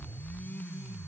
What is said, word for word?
(no speech)